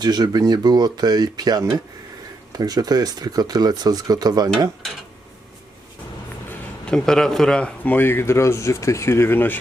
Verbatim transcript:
żeby nie było tej piany. Także to jest tylko tyle co z gotowania. Temperatura moich drożdży w tej chwili wynosi